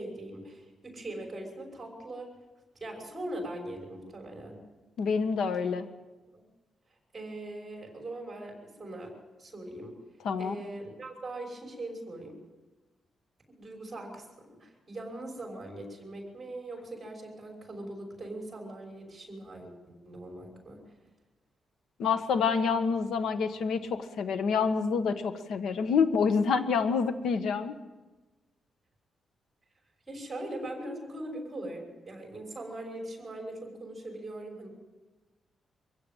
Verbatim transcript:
sevdiğim üç yemek arasında tatlı yani sonradan gelir muhtemelen. Benim de öyle. Ee, o zaman ben sana sorayım. Tamam. Ee, biraz daha işin şeyini sorayım. Duygusal kısmı. Yalnız zaman geçirmek mi yoksa gerçekten kalabalıkta insanlarla iletişim halinde olmak mı? Aslında ben yalnız zaman geçirmeyi çok severim. Yalnızlığı da çok severim. O yüzden yalnızlık diyeceğim. Ya şöyle ben biraz bu konuda bipolarım. Yani insanlarla iletişim halinde çok konuşabiliyorum. Hani